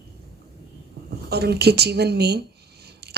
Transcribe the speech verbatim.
और उनके जीवन में